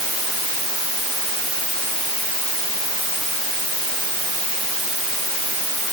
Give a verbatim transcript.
(no speech)